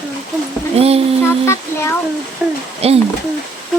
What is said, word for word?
เออตัดแล้วเออ